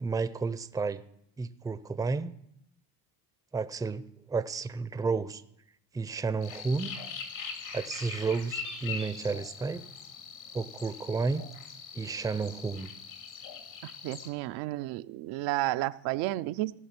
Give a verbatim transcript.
Michael Stipe y Kurt Cobain, Axel, Axl Rose y Shannon Hoon, Axl Rose y Michael Stipe, o Kurt Cobain y Shannon Hoon. Dios mío, el- la, la fallé en, dijiste.